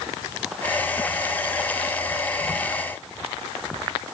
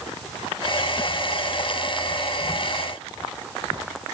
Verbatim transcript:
(no speech)